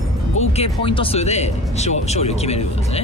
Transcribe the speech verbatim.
合計ポイント数で勝利を決めるようですね。